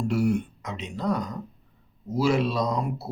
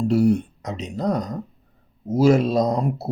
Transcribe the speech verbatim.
உண்டு அப்படின்னா ஊரெல்லாம்